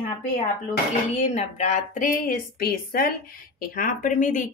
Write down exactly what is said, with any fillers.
यहाँ पे आप लोग के लिए नवरात्रे स्पेशल यहाँ पर मैं देखिए